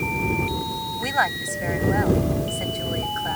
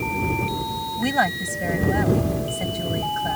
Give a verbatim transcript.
We like this very well, said Julia Cloud.